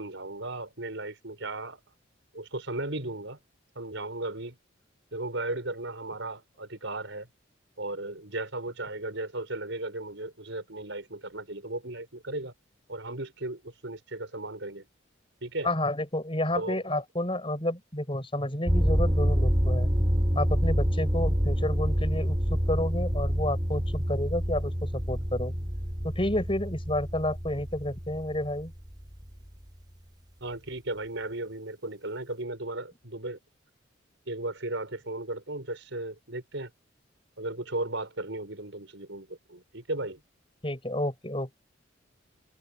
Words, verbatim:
समझाऊँगा अपने लाइफ में क्या, उसको समय भी दूँगा, समझाऊँगा भी। देखो गाइड करना हमारा अधिकार है, और जैसा वो चाहेगा, जैसा उसे लगेगा कि मुझे उसे अपनी लाइफ में करना चाहिए, तो वो अपनी लाइफ में करेगा, और हम भी उसके उस निश्चय का सम्मान करेंगे। ठीक है। हाँ हाँ, देखो यहाँ तो पे आपको ना मतलब देखो समझने की जरूरत दोनों लोग को है। आप अपने बच्चे को फ्यूचर गोल के लिए उत्सुक करोगे और वो आपको उत्सुक करेगा कि आप उसको सपोर्ट करो। तो ठीक है, फिर इस वार्तालाप को यहीं तक रखते हैं मेरे भाई। हाँ ठीक है भाई, मैं भी अभी मेरे को निकलना है, कभी मैं तुम्हारा दुबई एक बार फिर आके फ़ोन करता हूँ, जैसे देखते हैं, अगर कुछ और बात करनी होगी तो मैं तुमसे जरूर करूँगा। ठीक है भाई। ठीक है, ओके ओके।